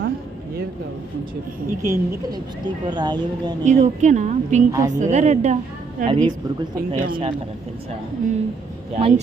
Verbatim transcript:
ఇది ఓకేనా? పింక్ వస్తుందా రెడ్? అది పురుగులతో తయారు చేస్తారు తెలుసా? మంచి